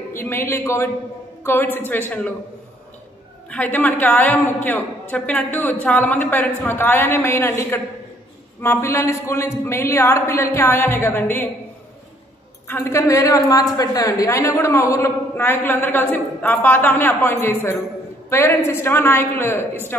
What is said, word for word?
ఈ mainly Covid Covid సిచ్యువేషన్లో అయితే మనకి ఆయా ముఖ్యం. చెప్పినట్టు చాలా మంది పేరెంట్స్ మాకు ఆయానే మెయిన్ అండి, ఇక్కడ మా పిల్లల్ని స్కూల్ నుంచి మెయిన్లీ ఆడపిల్లలకి ఆయానే కదండి, అందుకని వేరే వాళ్ళు మార్చి పెట్టామండి. అయినా కూడా మా ఊర్లో నాయకులందరూ కలిసి ఆ పాత ఆమెని అపాయింట్ చేశారు. పేరెంట్స్ ఇష్టమా నాయకులు ఇష్టమా?